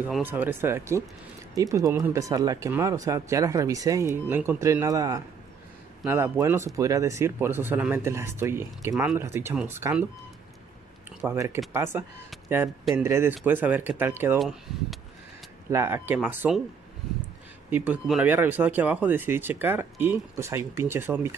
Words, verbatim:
Vamos a ver esta de aquí y pues vamos a empezarla a quemar. O sea, ya las revisé y no encontré nada nada bueno, se podría decir, por eso solamente las estoy quemando, las estoy chamuscando para ver qué pasa. Ya vendré después a ver qué tal quedó la quemazón. Y pues como lo había revisado aquí abajo, decidí checar y pues hay un pinche zombie